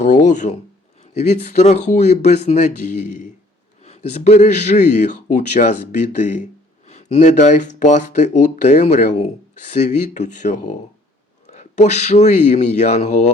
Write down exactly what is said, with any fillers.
розум від страху і безнадії. Збережи їх у час біди, не дай впасти у темряву світу цього. Пошли їм, янгола,